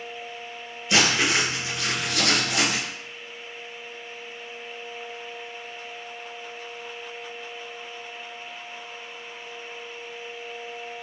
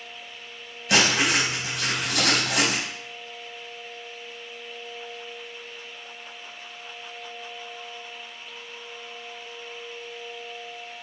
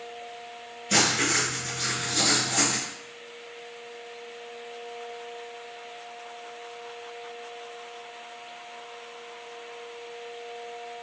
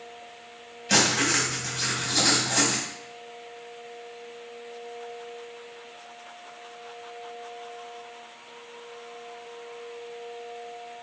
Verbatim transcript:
(no speech)